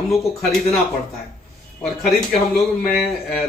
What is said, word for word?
हम लोग को खरीदना पड़ता है और खरीद के हम लोग मैं